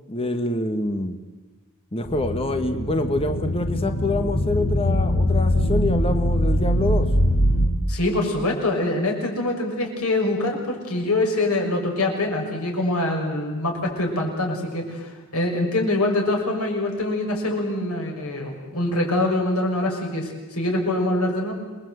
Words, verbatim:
del, del juego, ¿no? Y bueno, podríamos continuar, quizás podamos hacer otra, otra sesión y hablamos del Diablo dos. Sí, por supuesto. En este tú me tendrías que educar porque yo ese lo toqué apenas, llegué como al mapa este del pantano, así que eh, entiendo igual de todas formas, igual tengo que hacer un, eh, un recado que me mandaron ahora, así que si, si quieres podemos hablar de nuevo.